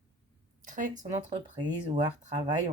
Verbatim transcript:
crée son entreprise ou elle retravaille